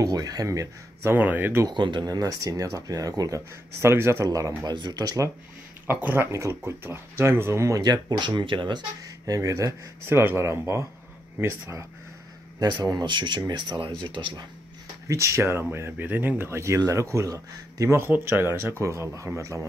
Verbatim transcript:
Duhoy hemme zamonaviy duh kontini na steniga taqilinib ko'rgan stabilizatorlar ham bor yurtdoshlar. Akkuratni qilib qo'ydilar. Joyimiz umuman gap bo'lishi mumkin emas. Yana bu yerda stilajlar ham bor. Mesta narsa o'rnatish uchun mestalar yurtdoshlar. Vichkalar ham bor yana bu yerda. Yellari qo'yilgan. Dimoxot joylari esa qo'yganlar, hurmatli